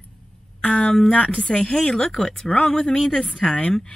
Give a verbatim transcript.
Um, not to say, hey, look what's wrong with me this time.